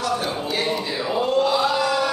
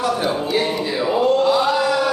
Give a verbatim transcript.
같아요. 이게 기대요.